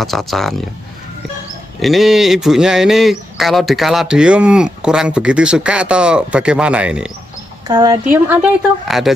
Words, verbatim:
cacahan ya. Ini ibunya ini kalau di kaladium kurang begitu suka atau bagaimana ini? Kaladium ada itu. Ada